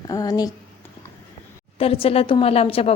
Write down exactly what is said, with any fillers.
आणि तर चला तुम्हाला आमच्या